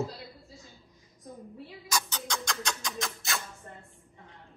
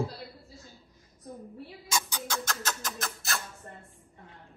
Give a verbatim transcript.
Better position. So we are going to stay with you through this process. Um,